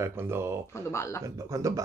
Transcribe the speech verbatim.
quando, quando balla. Quando, quando balla